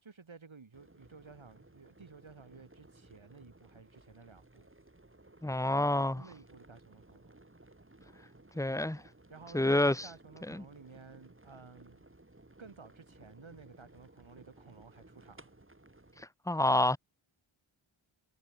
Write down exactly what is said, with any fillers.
就是在这个宇宙宇宙交响乐、地球交响乐之前的一部还是之前的两部？哦。这一部是大熊的恐龙。对。然后大熊的恐龙里面，嗯，更早之前的那个大熊的恐龙里的恐龙还出场了。啊。